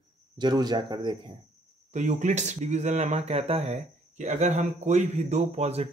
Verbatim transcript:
जरूर जाकर देखें। तो यूक्लिड्स डिवीजन लेमा कहता है कि अगर हम कोई भी दो पॉजिटिव